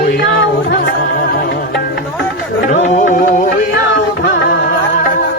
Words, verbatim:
Royal Royal